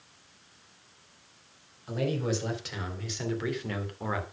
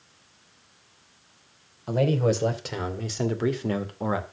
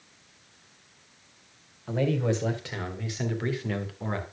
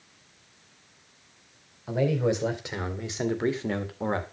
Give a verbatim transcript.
A lady who has left town may send a brief note or a